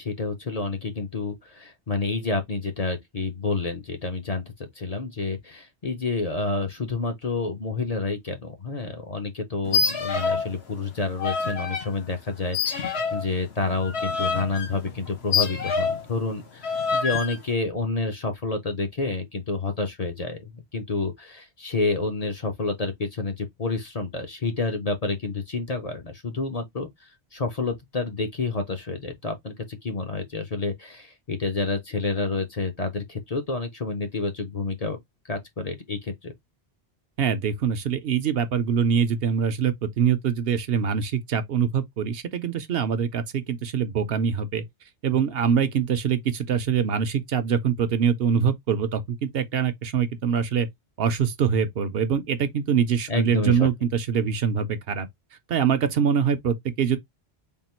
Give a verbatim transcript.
সেটা হচ্ছে হলো অনেকে কিন্তু মানে এই যে আপনি যেটা আরকি বললেন যে এটা আমি জানতে চাচ্ছিলাম যে এই যে আ শুধুমাত্র মহিলারাই কেন, হ্যাঁ? অনেকে তো মানে আসলে পুরুষ যারা রয়েছেন অনেক সময় দেখা যায় যে তারাও কিন্তু নানানভাবে কিন্তু প্রভাবিত হন। ধরুন যে অনেকে অন্যের সফলতা দেখে কিন্তু হতাশ হয়ে যায়। কিন্তু সে অন্যের সফলতার পেছনে যে পরিশ্রমটা সেইটার ব্যাপারে কিন্তু চিন্তা করে না। শুধুমাত্র সফলতার দেখেই হতাশ হয়ে যায়। তো আপনার কাছে কি মনে হয় যে আসলে এটা যারা ছেলেরা রয়েছে তাদের ক্ষেত্রেও তো অনেক সময় নেতিবাচক ভূমিকা কাজ করে এই ক্ষেত্রে? হ্যাঁ, দেখুন আসলে এই যে ব্যাপারগুলো নিয়ে যদি আমরা আসলে প্রতিনিয়ত যদি আসলে মানসিক চাপ অনুভব করি, সেটা কিন্তু আসলে আমাদের কাছেই কিন্তু আসলে বোকামি হবে। এবং আমরাই কিন্তু আসলে কিছুটা আসলে মানসিক চাপ যখন প্রতিনিয়ত অনুভব করব, তখন কিন্তু একটা না একটা সময় কিন্তু আমরা আসলে অসুস্থ হয়ে পড়ব। এবং এটা কিন্তু নিজের শরীরের একদমই জন্যও সঠিক। কিন্তু আসলে ভীষণভাবে খারাপ। তাই আমার কাছে মনে হয় প্রত্যেকেই যদি